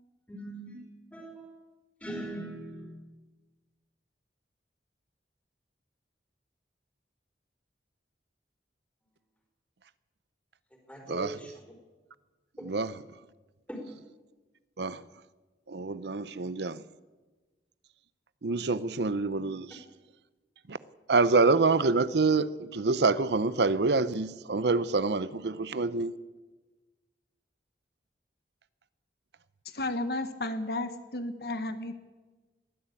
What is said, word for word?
به به آقا دم شما گرم. نوروز جان خوش اومدید بالا داداش. عرض ادب دارم خدمت ابتدا سرکار خانم فریبای عزیز. خانم فریبا سلام علیکم، خیلی خوش اومدید. سلام از بنده است، درود بر همه